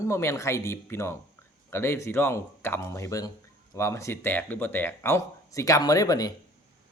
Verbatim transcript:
โมเมนต์ไข่ดิบพี่น้องก็เลยสิลองกำให้เบิ่งว่ามันสิแตกหรือบ่แตกเอ้าสิกำมาได้ป่ะนี่